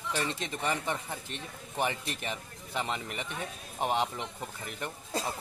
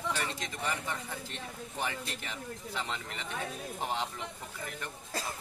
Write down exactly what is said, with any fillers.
तो इनकी दुकान पर हर चीज़ क्वालिटी का सामान मिलती है और आप लोग खूब खरीदो और